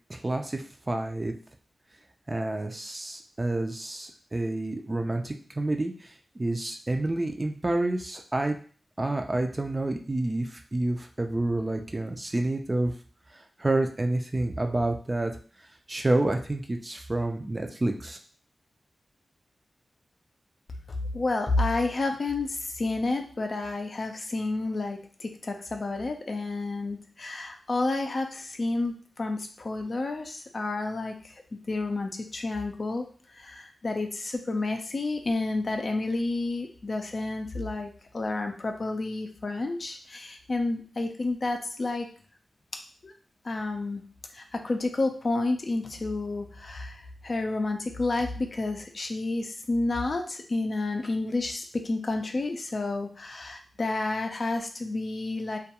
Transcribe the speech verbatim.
classified as as a romantic comedy is Emily in Paris. I uh, I don't know if you've ever like uh, seen it or heard anything about that show. I think it's from Netflix. Well, I haven't seen it, but I have seen like TikToks about it, and all I have seen from spoilers are like the romantic triangle, that it's super messy and that Emily doesn't like learn properly French. And I think that's like um, a critical point into her romantic life because she's not in an English speaking country. So that has to be like